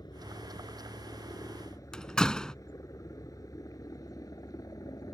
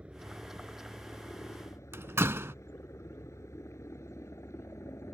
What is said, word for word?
(no speech)